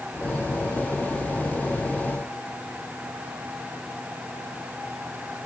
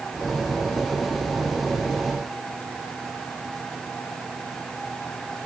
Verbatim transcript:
(no speech)